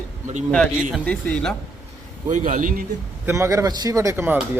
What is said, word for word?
ਬੜੀ ਮੋਟੀ ਠੰਡੀ ਸੀਲ ਆ, ਕੋਈ ਗੱਲ ਹੀ ਨਹੀਂ। ਤੇ ਤੇ ਮਗਰ ਵੱਛੀ ਬੜੇ ਕਮਾਲ ਦੀ